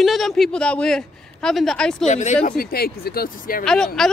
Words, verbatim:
You know them people that we're having the ice storm. Yeah, but they probably pay because it goes to Sierra Leone. I don't, I don't